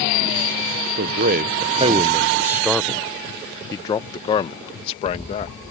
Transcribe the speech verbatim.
So brave, the highwayman was startled. He dropped the garment and sprang back.